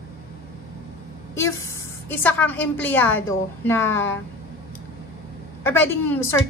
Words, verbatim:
if isa kang empleyado na, or pwedeng search